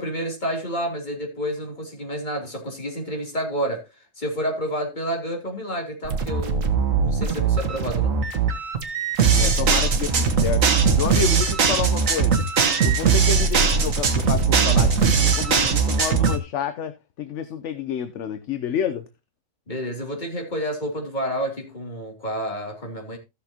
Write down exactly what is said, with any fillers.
primeiro estágio lá, mas aí depois eu não consegui mais nada, só consegui essa entrevista agora. Se eu for aprovado pela Gump é um milagre, tá? Porque eu não sei se eu vou ser aprovado não. É, tomara que dê tudo certo. Meu amigo, deixa eu te falar uma coisa. Eu vou ter que resolver meu cachorro com salário. Eu moro numa chácara, tem que ver se não tem ninguém entrando aqui, beleza? Beleza, eu vou ter que recolher as roupas do varal aqui com, com, a, com a minha mãe.